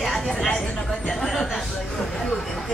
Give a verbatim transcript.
आधी